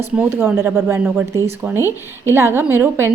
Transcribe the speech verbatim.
స్మూత్గా ఉండే rubber band ఒకటి తీసుకొని ఇలాగా మీరు పెన్